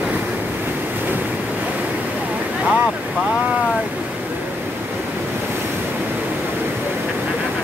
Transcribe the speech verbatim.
Rapaz!